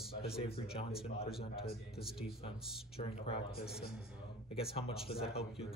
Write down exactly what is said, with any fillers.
Has Avery Johnson presented this defense during practice, and I guess how much does it help you